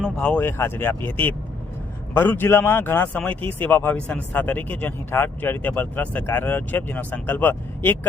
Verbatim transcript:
ભાવોએ હાજરી આપી હતી। ભરૂચ જિલ્લામાં ઘણા સમયથી સેવાભાવી સંસ્થા તરીકે જનહિતાર્થ ચેરિટેબલ ટ્રસ્ટ કાર્યરત છે, જેનો સંકલ્પ એક